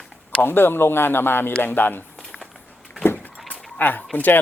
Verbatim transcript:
ของเดิมโรงงานมามีแรงดันอ่ะกุญแจ